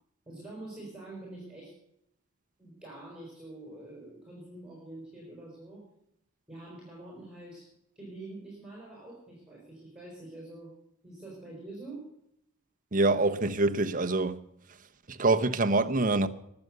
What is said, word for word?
Also da muss ich sagen, bin ich echt gar nicht so äh, konsumorientiert oder so. Ja, und Klamotten halt gelegentlich mal, aber auch nicht häufig. Ich weiß nicht, also wie ist das bei dir so? Ja, auch nicht wirklich. Also ich kaufe mir Klamotten und dann